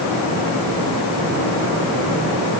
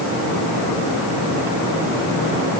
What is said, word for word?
(no speech)